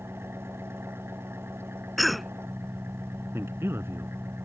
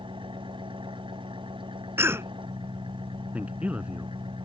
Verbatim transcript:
Think ill of you.